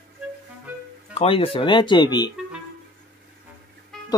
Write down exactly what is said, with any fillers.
かわいいですよね、チェイビー。